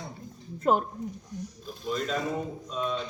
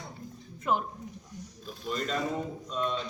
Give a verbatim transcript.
floor તો કોયડાનું